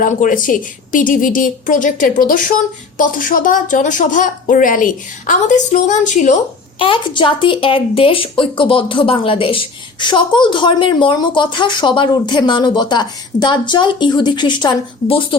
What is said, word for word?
আরাম করেছি পিডিভিডি প্রজেক্টের প্রদর্শন, পথসভা, জনসভা ও র্যালি। আমাদের স্লোগান ছিল এক জাতি এক দেশ, ঐক্যবদ্ধ বাংলাদেশ। সকল ধর্মের মর্মকথা, সবার ঊর্ধ্বে মানবতা, দাজ্জাল ইহুদি খ্রিস্টান বস্তু